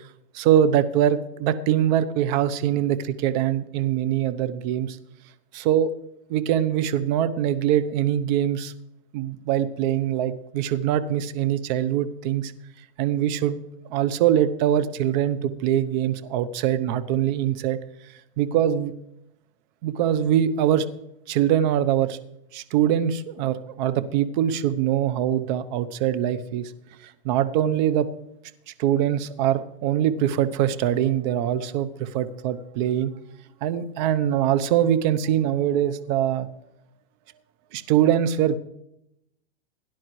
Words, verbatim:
So that work, that teamwork we have seen in the cricket and in many other games. So we can we should not neglect any games while playing. Like we should not miss any childhood things, and we should also let our children to play games outside, not only inside, because because we our children or our students or, or the people should know how the outside life is. Not only the students are only preferred for studying, they're also preferred for playing. And and also we can see nowadays the students were